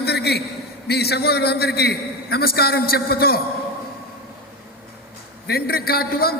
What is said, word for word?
అందరికీ మీ సహోదరులందరికీ నమస్కారం చెప్పుతూ వెంట్రుకాటువం